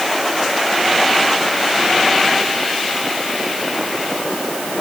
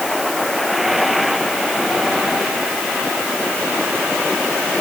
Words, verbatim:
(no speech)